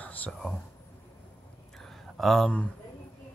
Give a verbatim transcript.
So, um,